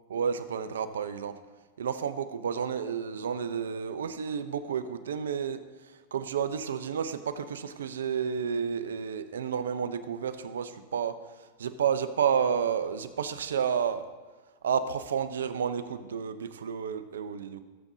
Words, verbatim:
Ouais, sur Planète Rap par exemple. Ils en font beaucoup. Bah, j'en ai, j'en ai aussi beaucoup écouté, mais comme tu as dit sur Gino, c'est pas quelque chose que j'ai énormément découvert. Tu vois, je suis pas, j'ai pas, j'ai pas, j'ai pas cherché à, à approfondir mon écoute de Big Flo et, et Oli.